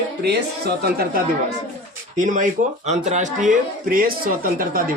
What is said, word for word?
Press स्वतंत्रता दिवस। तीन मई को अंतर्राष्ट्रीय प्रेस स्वतंत्रता दिवस।